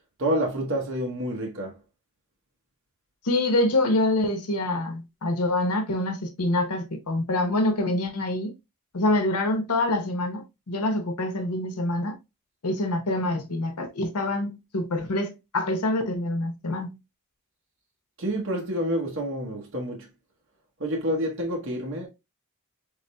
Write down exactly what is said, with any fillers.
Toda la fruta ha salido muy rica. Sí, de hecho yo le decía a Giovanna que unas espinacas que compran, bueno, que venían ahí, o sea, me duraron toda la semana. Yo las ocupé hasta el fin de semana, e hice una crema de espinacas y estaban súper frescas, a pesar de tener una semana. Sí, por eso digo, a mí me gustó, me gustó mucho. Oye, Claudia, tengo que irme.